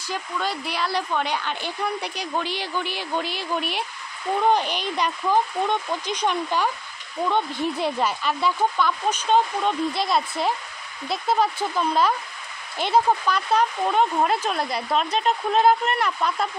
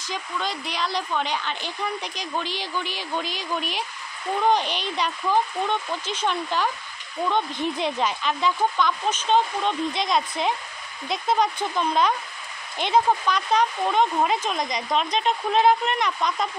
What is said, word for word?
সে পুরো দেয়ালে পড়ে আর এখান থেকে গড়িয়ে গড়িয়ে গড়িয়ে গড়িয়ে পুরো এই দেখো পুরো পজিশনটা পুরো ভিজে যায়। আর দেখো পাপোশটাও পুরো ভিজে গেছে, দেখতে পাচ্ছ তোমরা। এই দেখো পাতা পুরো ঘরে চলে যায়, দরজাটা খুলে রাখলে না পাতা